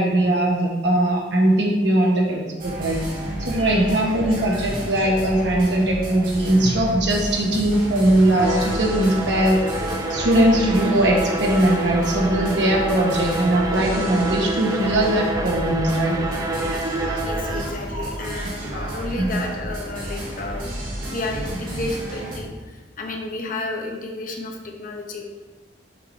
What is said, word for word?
ideas uh, and think beyond the textbook, right? So, for example, in subjects like uh, science and technology, instead of just teaching formulas, teachers inspire students to do experiment, right? So, build their project and apply the knowledge to real life problems, right? Yes, exactly. And not only that, uh, like uh, we are integrating. I mean, we have integration of technology